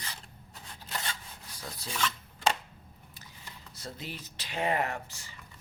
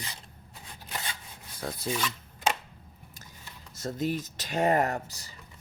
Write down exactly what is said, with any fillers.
So let's see. So these tabs